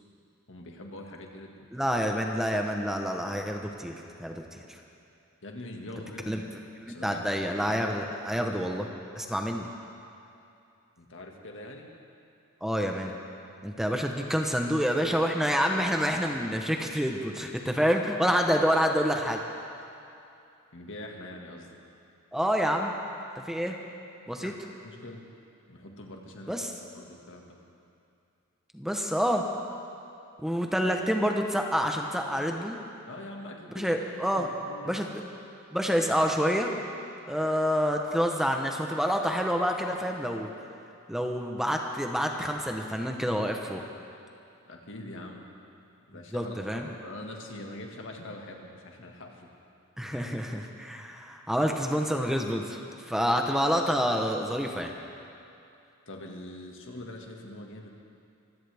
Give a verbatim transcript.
هم بيحبوا اول حاجات كده. لا يا مان، لا يا مان، لا لا لا، هياخدوا كتير، هياخدوا كتير. يا ابني مش انت بياخدوا بتتكلم كتير. في انت على الضيق، لا هياخدوا، هياخدوا والله، اسمع مني. انت عارف كده يعني. اه يا مان. انت يا باشا تجيب كام صندوق يا باشا، واحنا يا عم احنا، ما احنا من شركه ريد بول، انت فاهم، ولا حد ولا حد يقول لك حاجه. نبيع احنا يعني قصدك. اه يا عم، انت في ايه يا عم بسيط. مفيش مشكله، نحطه في بارتيشن بس السمك برضه والكلام ده. بس اه وتلاجتين برضو تسقع عشان تسقع ريد بول. اه يا عم اكيد باشا محتاجين اه حاجه. باشا باشا يسقعوا شويه، آه توزع على الناس وهتبقى لقطه حلوه بقى كده، فاهم؟ لو لو بعت بعت خمسه للفنان كده واقف فوق. اكيد يا عم، ده شيء بالظبط، انا فاهم. انا نفسي بجيب شبع عشان انا بحبه مش عشان الحفله. عملت سبونسر من غير سبونسر، فهتبقى لقطه ظريفه يعني. طب الشغل ده انا شايف ان هو جامد،